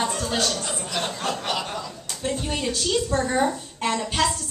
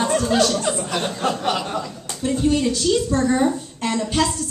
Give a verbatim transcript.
That's delicious. But if you eat a cheeseburger and a pesticide